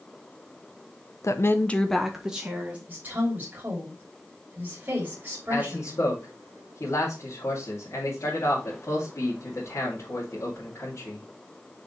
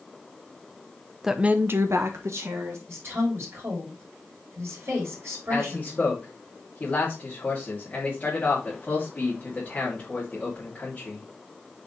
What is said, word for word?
The men drew back the chairs. His tone was cold, and his face expressionless. As he spoke, he lashed his horses, and they started off at full speed through the town towards the open country.